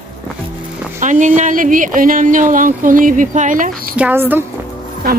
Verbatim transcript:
Annenlerle bir önemli olan konuyu bir paylaş. Yazdım. Tamam.